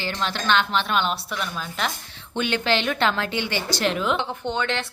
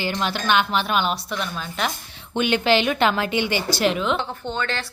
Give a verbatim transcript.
పేరు మాత్రం నాకు మాత్రం అలా వస్తుంది అనమాట. ఉల్లిపాయలు టమాటీలు తెచ్చారు. ఒక ఫోర్ డేస్